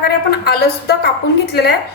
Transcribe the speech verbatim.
आपण आलं सुद्धा कापून घेतलेलं आहे.